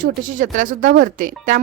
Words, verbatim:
छोटीशी जत्रा सुद्धा भरते. त्या